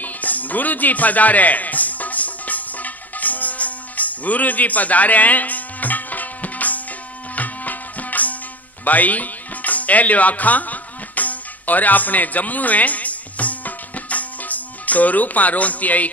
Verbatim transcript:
गुरुजी पधारे, गुरुजी पधारे हैं। भाई ए लियो आखा और अपने जम्मू में तो रूपा रोती आई